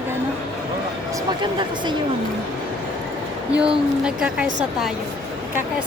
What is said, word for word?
Gano? Mas maganda kasi yung yung nagkakaisa tayo. Nagkakaisa